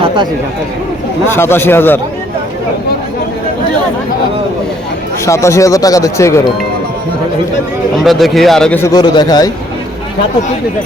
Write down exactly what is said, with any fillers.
সাতাশি হাজার সাতাশি হাজার টাকা দিচ্ছে এই গরু। আমরা দেখি আরো কিছু গরু দেখাই।